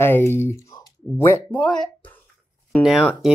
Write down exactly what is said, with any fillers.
a wet wipe. Now